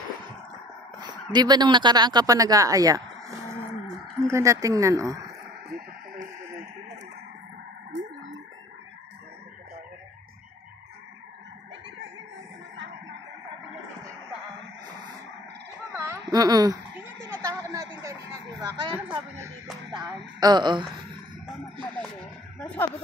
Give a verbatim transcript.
Di ba nung nakaraan ka pa nag-aaya? Ang ganda tingnan, oh. Mm-mm. Yun yung tinatahak natin kanina, di ba? Kaya nang sabi niya dito yung daan. Oo. Mas malayo. Sabi ko